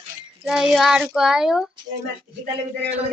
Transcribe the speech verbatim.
La ayudo a